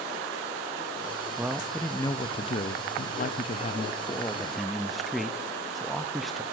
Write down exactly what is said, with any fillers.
Well, I didn't know what to do. Life we could have more quarrel but then in the street, so off we started.